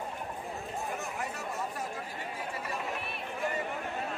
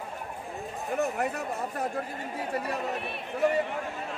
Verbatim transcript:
चलो भाई साहब आपसे हाथ जोड़ के विनती है, चलिए। चलो भैया।